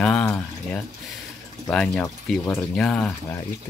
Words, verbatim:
Nah ya, banyak viewernya. Nah itu